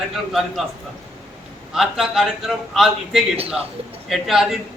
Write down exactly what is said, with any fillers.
कार्यक्रम चालत असतात. आजचा कार्यक्रम आज इथे घेतला, याच्या आधी